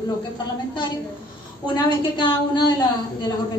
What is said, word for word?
bloque parlamentario, una vez que cada una de, la, de las organizaciones